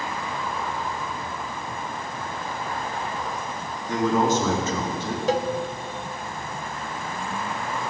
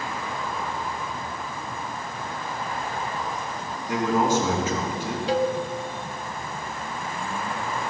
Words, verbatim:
They would also have dropped it.